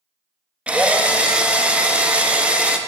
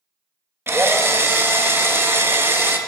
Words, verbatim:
(no speech)